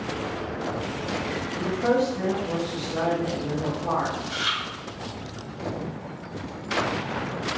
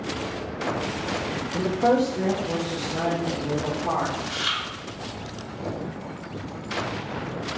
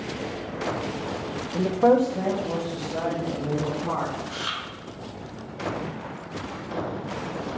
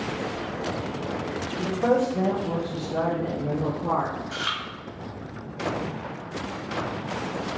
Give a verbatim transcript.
And the first step was to start in Menlo Park.